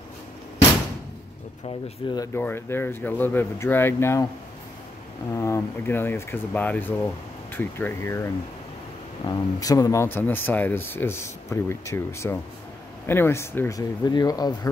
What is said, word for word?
The progress view of that door right there has got a little bit of a drag now. Um, again, I think it's because the body's a little tweaked right here, and um, some of the mounts on this side is, is pretty weak too. So anyways, there's a video of her